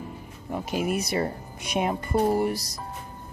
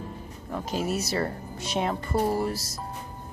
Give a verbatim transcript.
Okay, these are shampoos.